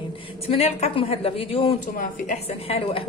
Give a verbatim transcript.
نتمنى نلقاكم هذا الفيديو وانتم في احسن حال واحوال.